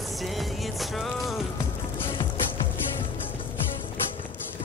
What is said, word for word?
Say it's strong.